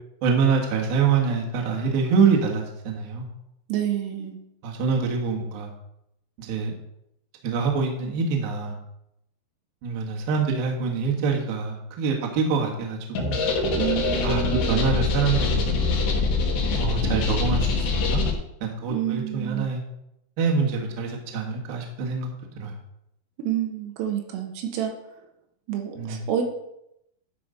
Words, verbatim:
얼마나 잘 사용하냐에 따라 일의 효율이 달라지잖아요. 네. 아 저는 그리고 뭔가 인제 제가 하고 있는 일이나 아니면은 사람들이 알고 있는 일자리가 크게 바뀔 것 같아 가지고 '아 그 변화를 사람들이 어 잘 적응할 수 있을까?' 약간 그것도 일종의 음. 하나의 사회 문제로 자리 잡지 않을까 싶은 생각도 들어요. 음 그러니까요. 진짜 뭐 음. 어